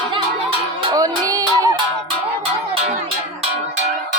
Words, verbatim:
Oni